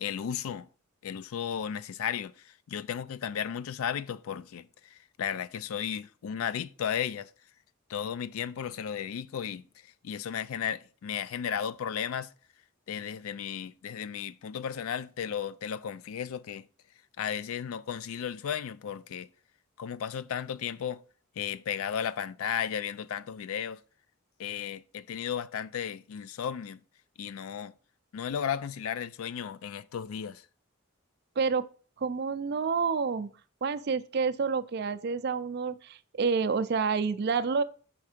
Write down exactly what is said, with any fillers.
el uso, el uso necesario. Yo tengo que cambiar muchos hábitos porque la verdad es que soy un adicto a ellas. Todo mi tiempo lo se lo dedico y, y eso me ha gener- me ha generado problemas de- desde mi, desde mi punto personal. Te lo, te lo confieso que a veces no concilio el sueño porque como paso tanto tiempo eh, pegado a la pantalla, viendo tantos videos, eh, he tenido bastante insomnio y no, no he logrado conciliar el sueño en estos días. Pero, ¿cómo no? Juan, si es que eso lo que hace es a uno, eh, o sea, aislarlo